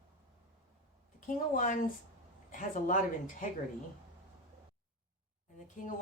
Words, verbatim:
The King of Wands has a lot of integrity. And the King of